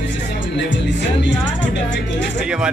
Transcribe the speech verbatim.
ये हमारे